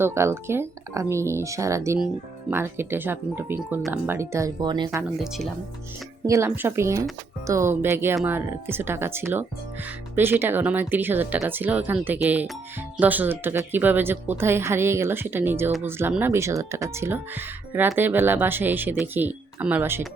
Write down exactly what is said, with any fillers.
তো কালকে আমি সারাদিন মার্কেটে শপিং টপিং করলাম, বাড়িতে আসবো অনেক আনন্দে ছিলাম। গেলাম শপিংয়ে, তো ব্যাগে আমার কিছু টাকা ছিল, বেশি টাকা না, মানে তিরিশ হাজার টাকা ছিল। ওখান থেকে দশ হাজার টাকা কীভাবে যে কোথায় হারিয়ে গেল সেটা নিজেও বুঝলাম না। বিশ হাজার টাকা ছিল। রাতের বেলা বাসায় এসে দেখি আমার বাসায়